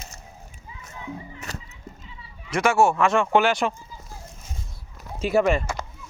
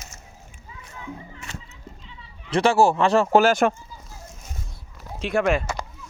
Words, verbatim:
জুতা কো, আসো কোলে আসো। কি খাবে?